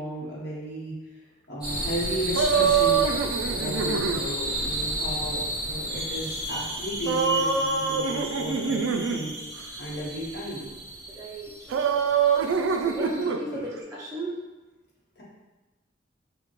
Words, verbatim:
a very uh, healthy discussion about uh, you know how uh, it is actually dangerous to go for everything and every time. Right. So yeah, thank you for the discussion.